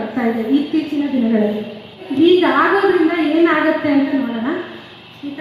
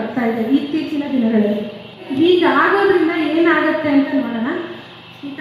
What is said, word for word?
ಬರ್ತಾ ಇದೆ ಇತ್ತೀಚಿನ ದಿನಗಳಲ್ಲಿ. ಹೀಗಾಗೋದ್ರಿಂದ ಏನಾಗುತ್ತೆ ಅಂತ ನೋಡೋಣ.